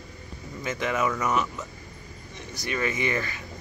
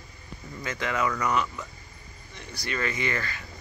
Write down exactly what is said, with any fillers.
Make that out or not, but you see right here,